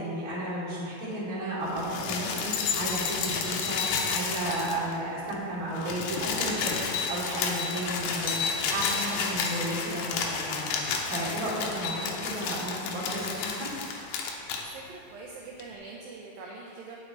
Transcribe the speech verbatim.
يعني أنا مش محتاجة إن أنا أبقى ضاغطة نفسي، عايزة أكون كويسة، عايزة آآ أستمتع مع أولادي، أو أعمل منهم أحسن من كويسة يعني. فإيه رأيك في الموضوع كده مع نفسي برضه زي كده؟ فكرة كويسة جدًا إن أنتِ تعملي كده.